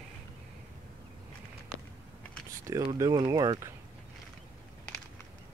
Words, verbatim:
Still doing work.